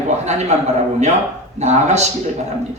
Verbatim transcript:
하나님만 바라보며 나아가시기를 바랍니다.